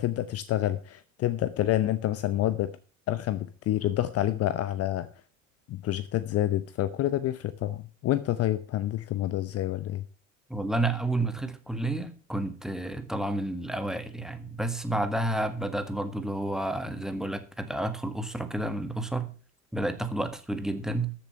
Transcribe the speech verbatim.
تبدأ تشتغل، تبدأ تلاقي إن أنت مثلًا المواد بقت أرخم بكتير، الضغط عليك بقى أعلى، البروجيكتات زادت، فكل ده بيفرق طبعًا. وأنت طيب هندلت الموضوع إزاي والّا إيه؟ والله أنا أول ما دخلت الكلية كنت طالع من الأوائل يعني، بس بعدها بدأت برضو اللي هو زي ما بقولك أدخل أسرة كده من الأسر، بدأت تاخد وقت طويل جدا.